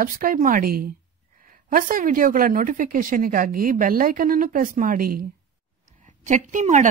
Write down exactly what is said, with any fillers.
Subscribe ಮಾಡಿ. ಹೊಸ ವಿಡಿಯೋಗಳ ನೋಟಿಫಿಕೇಶನ್ಗಾಗಿ ಬೆಲ್ ಐಕಾನ್ ಅನ್ನು ಪ್ರೆಸ್ ಮಾಡಿ. ಚಟ್ನಿ ಮಾಡಲು